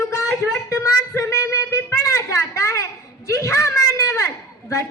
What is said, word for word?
व्यक्त मान समय में भी पढ़ा जाता है। जी हाँ मान्यवर।